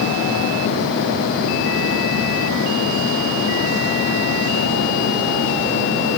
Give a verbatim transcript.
(no speech)